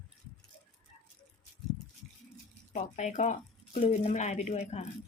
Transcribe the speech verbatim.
ต่อไปก็กลืนน้ำลายไปด้วยค่ะ